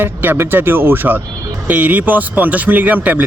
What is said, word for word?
Tablet জাতীয় ঔষধ। এই রিপস পঞ্চাশ মিলিগ্রাম ট্যাবলেট